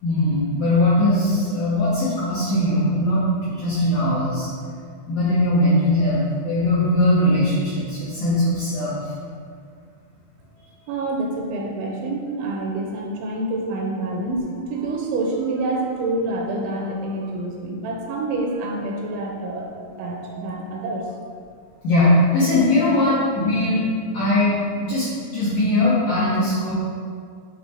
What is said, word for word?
Hmm. But what is uh, what's it costing you? Not just in hours, but in your mental health, uh, your real relationships, your sense of self. Uh, that's a fair question. I guess I'm trying to find balance, to use social media as a tool rather than letting it use me. But some days I'm better at uh, that than others. Yeah. Listen, you know what? We'll I just just be here. I'll just go